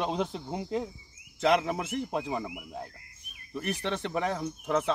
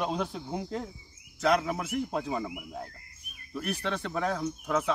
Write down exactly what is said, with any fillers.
उधर से घूम के चार नंबर से पाँचवा नंबर में आएगा। तो इस तरह से बनाए हम थोड़ा सा